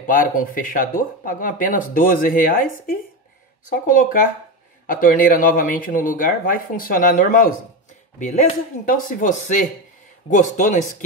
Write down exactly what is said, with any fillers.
Para com o fechador, pagam apenas doze reais e só colocar a torneira novamente no lugar, vai funcionar normalzinho. Beleza? Então se você gostou, não esqueça